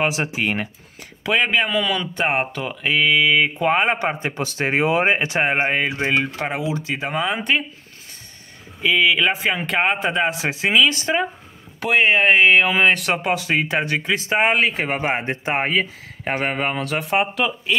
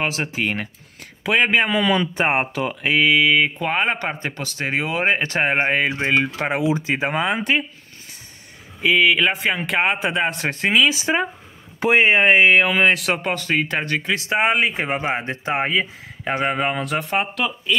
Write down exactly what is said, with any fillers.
cosa tiene. Poi abbiamo montato e qua la parte posteriore, cioè la, il, il paraurti davanti, e la fiancata a destra e a sinistra. Poi eh, ho messo a posto i tergicristalli, che vabbè, dettagli, avevamo già fatto, e